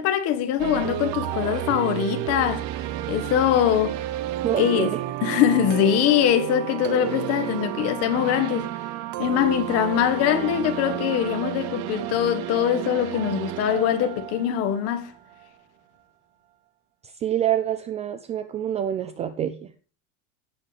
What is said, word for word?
para que sigas jugando con tus cosas favoritas. Eso es, sí, eso que tú te lo prestas atención, que ya estemos grandes. Es más, mientras más grandes, yo creo que deberíamos de cumplir todo, todo eso, lo que nos gustaba igual de pequeños, aún más. Sí, la verdad suena, suena como una buena estrategia.